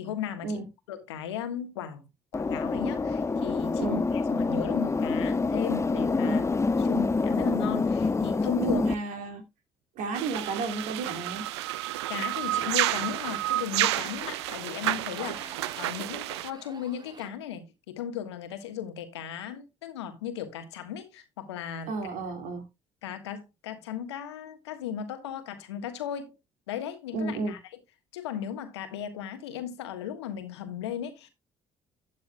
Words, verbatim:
Thì hôm nào mà chị Ừm. mua được cái, ưm, quả quả táo đấy nhá, thì chị về xong là nhớ là mua cá thêm để mà ăn rất là ngon. Thì thông thường là cá thì là cá đồng hay cá biển? Cá thì chị mua cá nước ngọt chứ đừng mua cá mắc, tại vì em thấy là, ờ, những cái kho chung với những cái cá này này, thì thông thường là người ta sẽ dùng cái cá nước ngọt như kiểu cá chấm ấy, hoặc là Ờ, cá ờ, ờ. cá cá cá chấm, cá cá gì mà to to, cá chấm cá trôi. Đấy, đấy, những cái Ừm, loại cá ừm. đấy. Chứ còn nếu mà cá bé quá thì em sợ là lúc mà mình hầm lên ấy